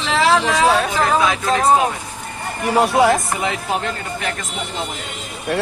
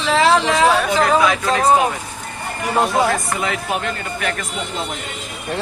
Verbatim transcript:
Unit পাবেন, এটা package মশলা ভাই।